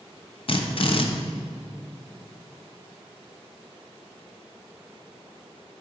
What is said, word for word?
(no speech)